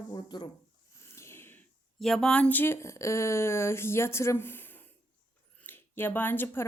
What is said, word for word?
vurdurum. Yabancı e, yatırım, yabancı para